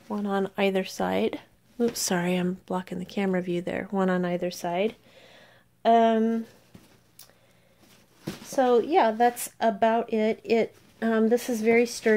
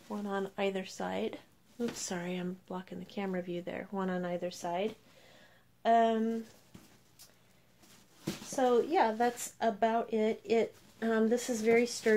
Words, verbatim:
one on either side. Oops, sorry, I'm blocking the camera view there. One on either side. Um, so yeah, that's about it. It um, this is very sturdy.